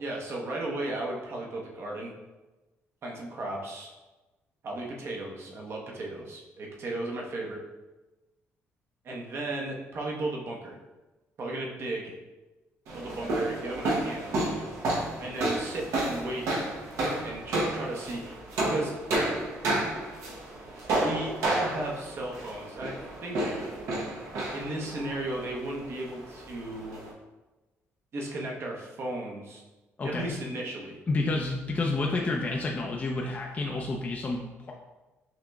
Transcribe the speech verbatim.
Yeah, so right away I would probably build a garden, plant some crops, probably potatoes. I love potatoes. Baked potatoes are my favorite. And then probably build a bunker. Probably gonna dig, build a bunker, get them in the camp, and then sit and wait and try, try to see. Because we all have cell phones. I think in this scenario they wouldn't be able to disconnect our phones. Okay. At least initially. Because because with like their advanced technology, would hacking also be some